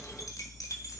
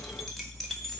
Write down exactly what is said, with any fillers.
(no speech)